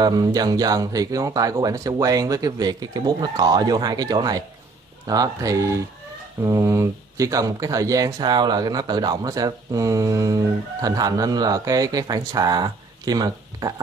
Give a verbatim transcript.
um, dần dần thì cái ngón tay của bạn nó sẽ quen với cái việc cái cái bút nó cọ vô hai cái chỗ này đó, thì um, chỉ cần một cái thời gian sau là nó tự động nó sẽ um, hình thành nên là cái cái phản xạ khi mà